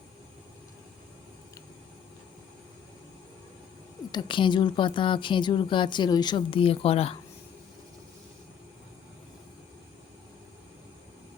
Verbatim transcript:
এটা খেজুর পাতা, খেজুর গাছের ওইসব দিয়ে করা।